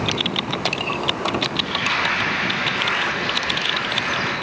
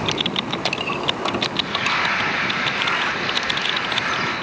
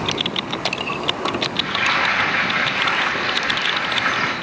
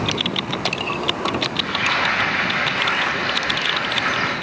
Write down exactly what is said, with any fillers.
(no speech)